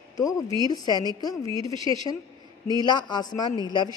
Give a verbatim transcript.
तो वीर सैनिक वीर विशेषण, नीला आसमान नीला